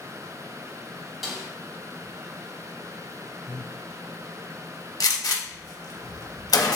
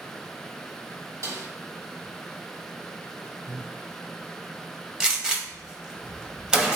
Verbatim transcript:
(no speech)